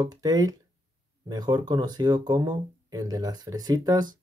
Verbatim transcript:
cocktail, mejor conocido como el de las fresitas.